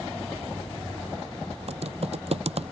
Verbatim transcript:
(no speech)